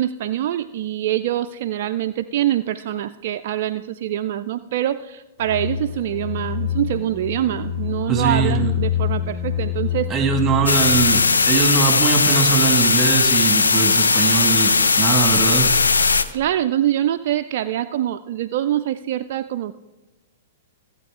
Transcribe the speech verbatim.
español y ellos generalmente tienen personas que hablan esos idiomas, ¿no? Pero para ellos es un idioma, es un segundo idioma, no pues lo sí. hablan de forma perfecta, entonces... Ellos no hablan, ellos no muy apenas hablan inglés y pues español nada, ¿verdad? Claro, entonces yo noté que había como, de todos modos hay cierta como